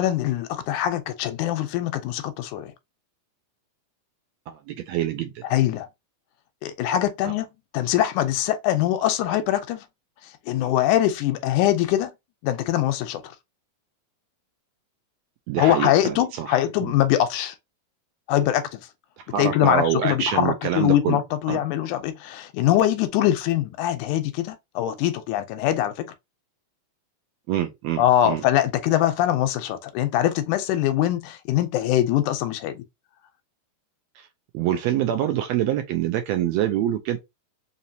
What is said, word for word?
ال أكتر حاجة كانت شدّاني أوي في الفيلم كانت الموسيقى التصويرية. آه، دي كانت هايلة جدًا. هايلة. آآ الحاجة آه. التانية تمثيل أحمد السقا إن هو أصلًا hyperactive إن هو عرف يبقى هادي كده، ده أنت كده ممثل شاطر. دي هو حقيقة فعلًا، حقيقته صح. حقيقته ما بيقفش hyperactive بتلاقيه كده مع حركة نفسه كده وأكشن بيتحرك كتير والكلام ده كلّه، ويتنطط آه. ويعمل ومش عارف إيه، إن هو ييجي طول الفيلم قاعد هادي كده هو تيتو يعني كان هادي على فكرة. إمم، إمم، آه، إمم. فلأ أنت كده بقى فعلًا ممثل شاطر، لإن أنت عرفت تمثّل وإن إن أنت هادي وأنت أصلًا مش هادي. والفيلم ده برضه خلّي بالك إن ده كان زي ما بيقولوا كده